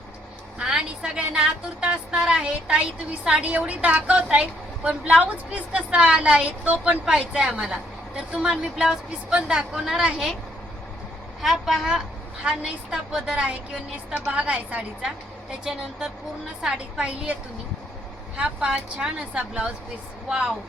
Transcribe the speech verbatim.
आणि सगळ्यांना आतुरता असणार आहे, ताई तुम्ही साडी एवढी दाखवताय पण ब्लाऊज पीस कसा आला आहे तो पण पाहायचा आहे आम्हाला. तर तुम्हाला मी ब्लाऊज पीस पण दाखवणार आहे. हा पहा, हा नेस्ता पदर आहे किंवा नेस्ता भाग आहे साडीचा. त्याच्यानंतर पूर्ण साडी पाहिली आहे तुम्ही. हा पहा छान असा ब्लाऊज पीस. वाव,